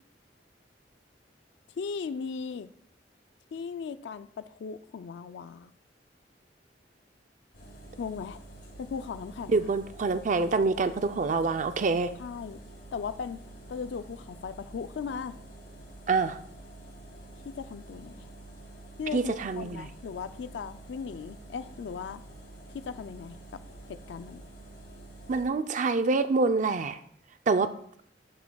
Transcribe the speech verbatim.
ที่มีที่มีการปะทุของลาวาถูกไหมเป็นภูเขาน้ำแข็งอยู่บนภูเขาน้ำแข็งแต่มีการปะทุของลาวาโอเคใช่แต่ว่าเป็นจู่ๆภูเขาไฟปะทุขึ้นมาอ่าพี่จะทำตัวยังไงพี่จะทำยังไงหรือว่าพี่จะวิ่งหนีเอ๊ะหรือว่าพี่จะทำยังไงกับเหตุการณ์นั้นมันต้องใช้เวทมนต์แหละแต่ว่า